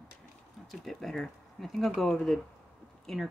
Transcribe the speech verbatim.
Okay, that's a bit better. And I think I'll go over the inner